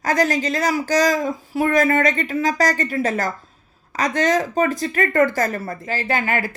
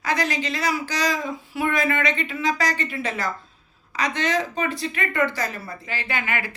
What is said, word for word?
അതല്ലെങ്കിൽ നമുക്ക് മുഴുവനോടെ കിട്ടുന്ന പാക്കറ്റ് ഉണ്ടല്ലോ, അത് പൊടിച്ചിട്ട് ഇട്ട് കൊടുത്താലും മതി. ഇതാണ് അടുത്ത